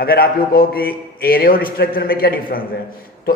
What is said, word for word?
अगर आप यूँ कहो कि एरिया और स्ट्रक्चर में क्या डिफरेंस है, तो